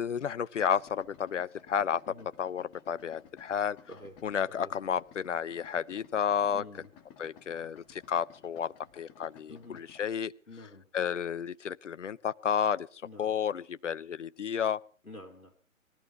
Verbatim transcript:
نحن في عصر بطبيعة الحال، عصر اهم، تطور بطبيعة الحال. صحيح، هناك صحيح. أقمار صناعية حديثة إمم، كتعطيك التقاط صور دقيقة اهم، لكل شيء، نعم، آه، لتلك المنطقة، نعم، للصخور، للجبال الجليدية. نعم، نعم،